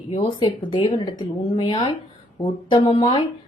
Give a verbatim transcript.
யோசேப்பு தேவனிடத்தில் உண்மையாய் உத்தமமாய்